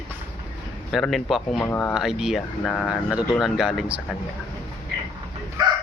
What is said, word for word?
meron din po akong mga idea na natutunan galing sa kanya.